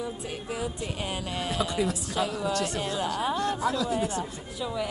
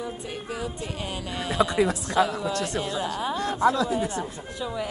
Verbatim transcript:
Beauty, beauty, and uh,わかりますか？ご注意ください。あの辺ですよ。